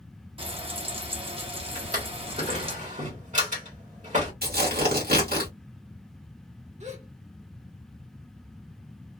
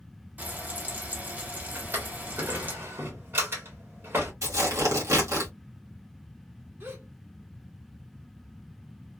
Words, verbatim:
(no speech)